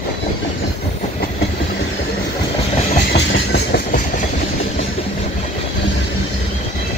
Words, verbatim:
(no speech)